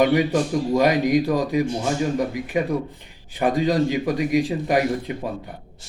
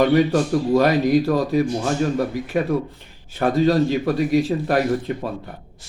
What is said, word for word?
ধর্মের তত্ত্ব গুহায় নিহিত, অতএব মহাজন বা বিখ্যাত সাধুজন যে পথে গিয়েছেন তাই হচ্ছে পন্থা।